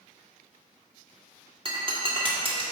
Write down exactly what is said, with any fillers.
(no speech)